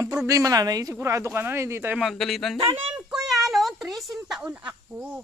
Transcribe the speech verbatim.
Ang problema nanay, sigurado ka na, hindi tayo magagalitan dyan. Tanim ko yan, no? Tresing taon ako.